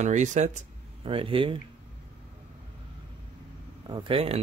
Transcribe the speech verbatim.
reset right here. Okay, and